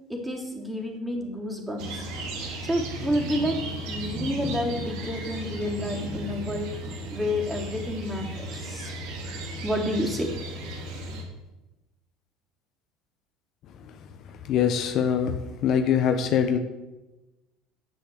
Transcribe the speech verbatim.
It is giving me goosebumps. So it will be like living a life bigger than real life in a world where everything matters. What do you say? Yes, uh, like you have said,